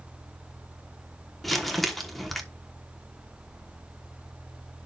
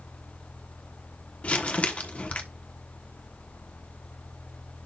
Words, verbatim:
(no speech)